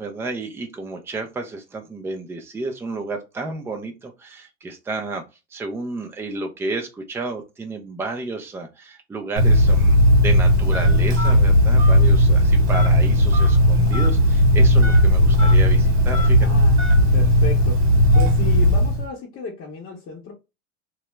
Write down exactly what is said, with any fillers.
¿Verdad? Y y como Chiapas está bendecida, es un lugar tan bonito que está, según, eh, lo que he escuchado, tiene varios, ah, lugares, mm, de naturaleza, ¿verdad? Varios así paraísos escondidos. Eso es lo que me gustaría visitar, fíjate. Perfecto. Pues sí, vamos ahora sí que de camino al centro.